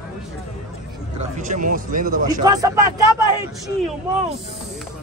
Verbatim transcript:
Grafite é monstro, lenda da Baixada. Encosta pra cá, Barretinho, monstro.